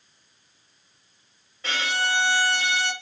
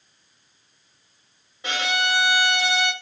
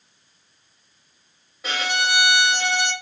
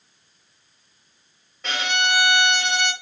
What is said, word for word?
(no speech)